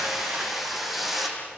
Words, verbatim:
(no speech)